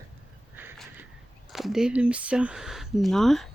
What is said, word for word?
Подивимося на